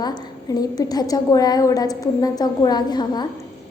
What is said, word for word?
आणि पिठाच्या गोळ्या एवढाच पुरणाचा गोळा घ्यावा